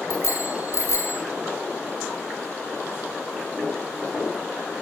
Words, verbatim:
(no speech)